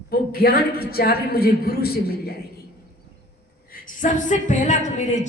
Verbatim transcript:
वो ज्ञान की चाबी मुझे गुरु से मिल जाएगी। सबसे पहला तो मेरे